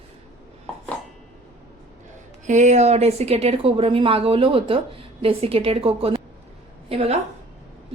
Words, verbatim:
हे डेसिकेटेड खोबरं मी मागवलं होतं, डेसिकेटेड कोकोनट. हे बघा